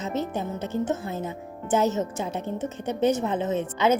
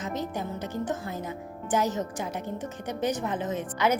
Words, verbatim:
ভাবি তেমনটা কিন্তু হয় না। যাই হোক, চাটা কিন্তু খেতে বেশ ভালো হয়েছে। আরে